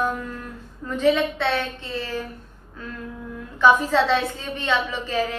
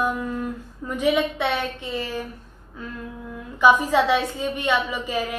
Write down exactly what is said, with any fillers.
um, मुझे लगता है कि um, काफ़ी ज़्यादा इसलिए भी आप लोग कह रहे हैं